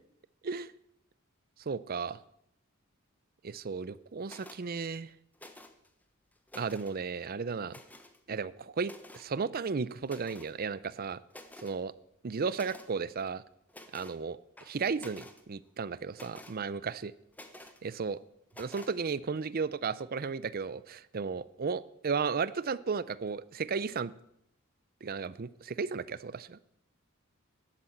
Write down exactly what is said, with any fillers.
そうか。え、そう、旅行先ね。あ、でもね、あれだな。いや、でもここい、そのために行くほどじゃないんだよな。いや、なんかさ、その、自動車学校でさ、あの、平泉に行ったんだけどさ、前昔。え、そう。その時に金色堂とかあそこら辺も見たけど、でも、お、えわ割とちゃんとなんかこう、世界遺産ってか、なんか文世界遺産だっけあそこ確か。